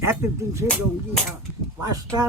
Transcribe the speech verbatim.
এতদিন সে জঙ্গি পাঁচটা